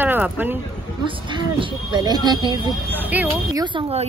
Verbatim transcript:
तर भए पनि नस्टाल्जिक भइरहेको त्यही हो। योसँग